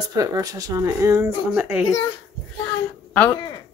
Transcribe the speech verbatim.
Let's put Rosh Hashanah ends on the eighth. Oh.